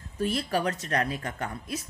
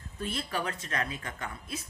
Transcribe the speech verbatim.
तो ये कवर चढ़ाने का काम इस